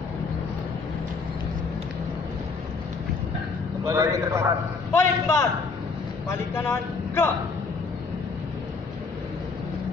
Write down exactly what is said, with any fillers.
Kembali ke depan. Balik kanan. Balik kanan. Gerak.